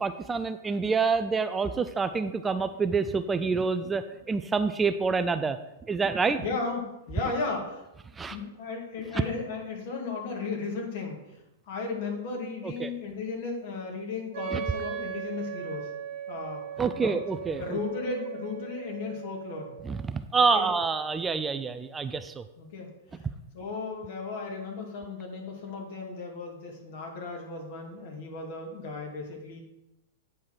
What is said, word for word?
Pakistan and India, they are also starting to come up with their superheroes uh, in some shape or another. Is that right? Yeah, yeah, yeah. And, it, and it- and it's not not a re- recent thing. I remember Okay. reading indigenous, uh, reading comics about indigenous heroes, uh, Okay. Okay. Okay. rooted in rooted in Indian folklore. Okay, Ah, yeah, yeah, yeah. I guess so. okay. So there were, I remember some the name of some of them. There was this Nagraj was one. uh, He was a guy basically